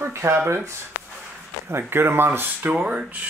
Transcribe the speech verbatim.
For cabinets, got a good amount of storage.